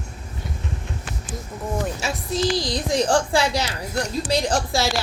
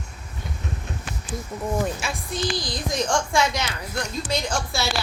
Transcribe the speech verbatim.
Good boy. I see. It's upside down. You made it upside down.